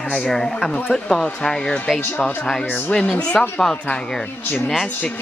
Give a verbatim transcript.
tiger. I'm a football tiger, baseball tiger, women's softball tiger, gymnastics